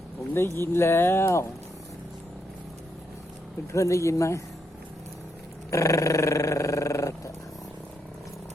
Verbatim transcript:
ผมได้ยินแล้วเพื่อนๆได้ยินไหม